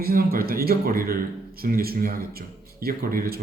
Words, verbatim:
행신성과 일단 이격거리를 주는 게 중요하겠죠. 이격거리를